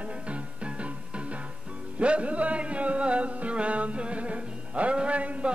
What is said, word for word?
Just like your love surrounds her, a rainbow.